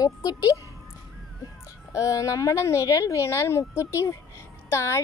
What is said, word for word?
മുക്കുറ്റി നമ്മുടെ നിഴൽ വീണാൽ മുക്കുറ്റി താഴെ